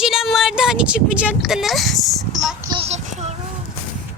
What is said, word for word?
acelem vardı, hani çıkmayacaktınız. Makyaj yapıyorum.